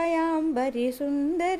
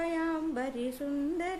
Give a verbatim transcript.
యాంబరి సుందరి